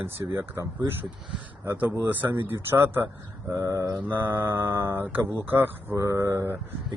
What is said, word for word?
як там пишуть, то були самі дівчата на каблуках,